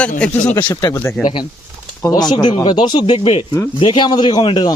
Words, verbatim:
একটু সংখ্যা শেপটা একবার দেখেন দেখেন দর্শক দেখবে দর্শক দেখবে দেখে আমাদেরকে কমেন্টে